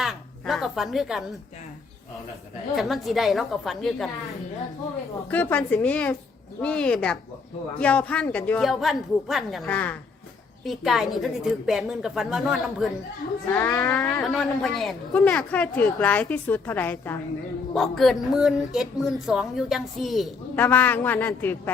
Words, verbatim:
แล้วก็ฝันคือกันกันมันสิได้แล้วก็ฝันคือกันคือพันสิมีมีแบบเกี่ยวพันกันอยู่เกี่ยวพันผูกพันกันค่ะปีกายนี่ก็สิถือแปดหมื่นกับฝันว่านอนน้ำเพลินมานอนน้ำพะแยนคุณแม่เคยถือหลายที่สุดเท่าไหร่จ้ะบ่เกินหมื่นเจ็ดหมื่นสองอยู่จังซี่แต่ว่างวดนั้นถือ